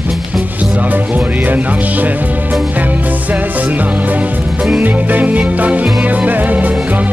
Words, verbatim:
Zagorje naše M se zna, nigde ni tak lijepe